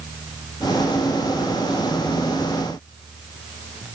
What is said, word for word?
(no speech)